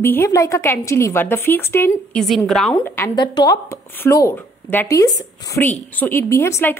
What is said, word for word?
behave like a cantilever. The fixed end is in ground and the top floor, that is free. So it behaves like